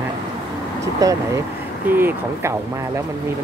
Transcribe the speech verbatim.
ชิตเตอร์ไหนที่ของเก่ามาแล้วมันมี